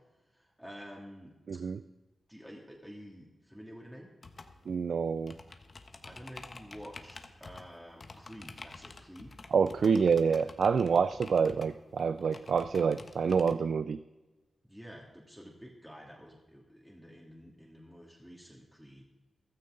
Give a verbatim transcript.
Um, mm-hmm. do you, are, you, are you familiar with the name? No. I don't know if you watched um, Creed. That's it, Creed. Oh, Creed, yeah, yeah. I haven't watched it, but like I've like obviously like I know of the movie. Yeah. The, so the big guy that was in the in the, in the most recent Creed